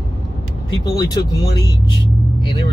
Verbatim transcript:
people only took one each, and there was